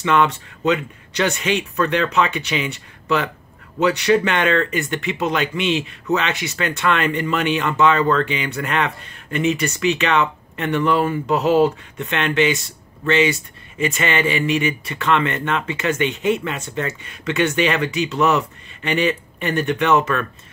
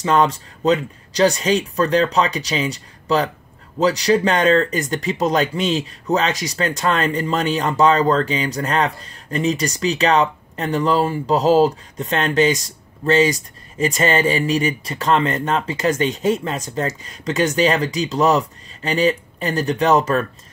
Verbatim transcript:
snobs would just hate for their pocket change, but what should matter is the people like me who actually spent time and money on Bioware games and have a need to speak out, and then lo and behold, the fan base raised its head and needed to comment, not because they hate Mass Effect, because they have a deep love and it and the developer.